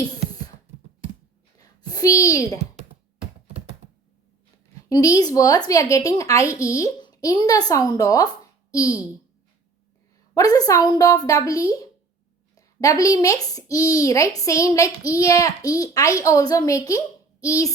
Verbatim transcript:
field. In these words, we are getting I E in the sound of E. What is the sound of double E? Double E makes E, right? Same like E, E I also making E